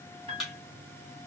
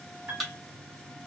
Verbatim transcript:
(no speech)